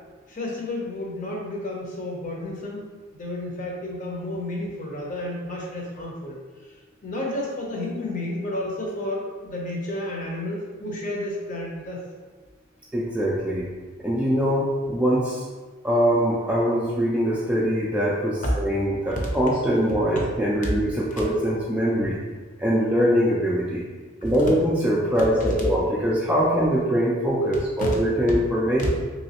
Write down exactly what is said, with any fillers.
Festival would not become so burdensome, they would in fact become more meaningful rather and much less harmful. Not just for the human beings, but also for the nature and animals who share this planet with us. Exactly. And you know, once um, I was reading a study that was saying that constant noise can reduce a person's memory and learning ability. And that wasn't surprised at all because how can the brain focus or retain information